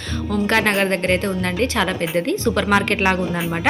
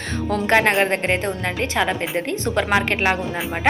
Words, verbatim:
ఓంకార్ నగర్ దగ్గర అయితే ఉందండి, చాలా పెద్దది సూపర్ మార్కెట్ లాగా ఉందన్నమాట.